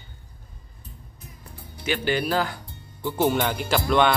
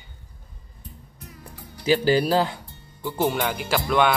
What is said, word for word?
Tiếp đến cuối cùng là cái cặp loa